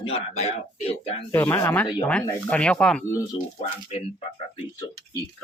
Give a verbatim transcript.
ยอดใบเดียวกันเออมาเอามาเอามาข้าวเหนียวพร้อมคืนสู่ความเป็นปกติสุขอีก